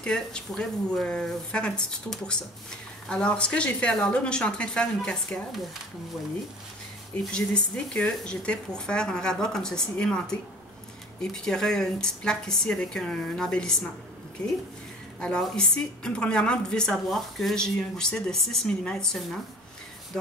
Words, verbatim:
que je pourrais vous, euh, vous faire un petit tuto pour ça. Alors, ce que j'ai fait, alors là, moi, je suis en train de faire une cascade, comme vous voyez. Et puis, j'ai décidé que j'étais pour faire un rabat comme ceci, aimanté. Et puis, qu'il y aurait une petite plaque ici avec un, un embellissement. OK? Alors, ici, premièrement, vous devez savoir que j'ai un gousset de six millimètres seulement.